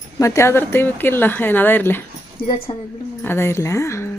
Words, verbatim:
ಮತ್ತೆ ಯಾವ್ದಾರ ತೆಗಿಬೇಕಿಲ್ಲ ಏನು ಅದ ಇರಲಿ ಅದ ಇರಲಿ